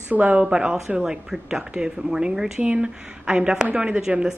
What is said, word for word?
slow but also like productive morning routine. I am definitely going to the gym this